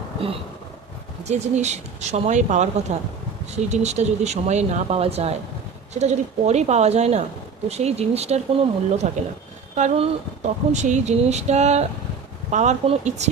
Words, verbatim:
যে জিনিস সময়ে পাওয়ার কথা সেই জিনিসটা যদি সময়ে না পাওয়া যায়, সেটা যদি পরে পাওয়া যায় না, তো সেই জিনিসটার কোনো মূল্য থাকে না। কারণ তখন সেই জিনিসটা পাওয়ার কোনো ইচ্ছে